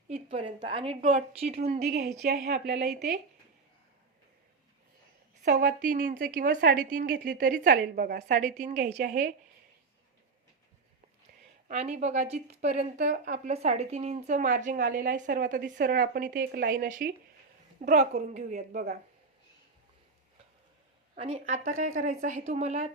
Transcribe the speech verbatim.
इथपर्यंत आणि डॉटची रुंदी घ्यायची आहे आपल्याला इथे सव्वा तीन इंच किंवा साडेतीन घेतली तरी चालेल बघा, साडेतीन घ्यायची आहे. आणि बघा जिथपर्यंत आपलं साडेतीन इंच मार्जिन आलेलं आहे सर्वात आधी सरळ आपण इथे एक लाईन अशी ड्रॉ करून घेऊयात बघा. आणि आता काय करायचं आहे तुम्हाला,